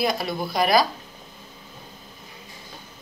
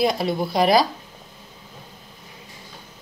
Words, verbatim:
आलू बुखारा।